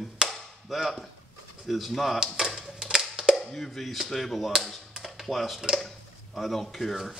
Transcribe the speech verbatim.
That is not U V stabilized plastic. I don't care.